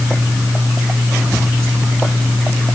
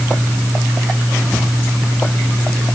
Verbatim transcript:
(no speech)